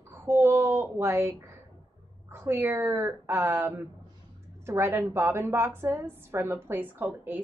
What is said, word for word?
cool, like, clear um, thread and bobbin boxes from a place called Ace